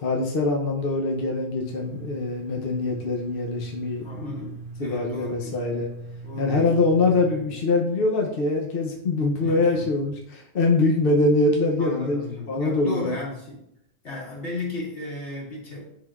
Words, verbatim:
tarihsel anlamda öyle gelen geçen e, medeniyetlerin yerleşimi itibariyle evet, vesaire. Yani herhalde onlar da bir şeyler biliyorlar ki herkes bu buraya şey olmuş. En büyük medeniyetler genelde Anadolu. Doğru yani. Yani belli ki e, bir